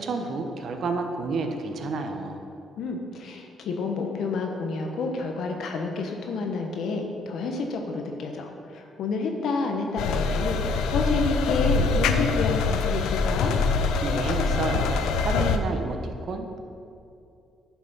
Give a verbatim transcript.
추천 후 결과만 공유해도 괜찮아요. 음, 기본 목표만 공유하고 결과를 가볍게 소통한다는 게 더 현실적으로 느껴져. 오늘 했다, 안 했다 말고 더 재밌게 이렇게 위한 방법이 있을까? 네, 있어요. 사진이나 이모티콘,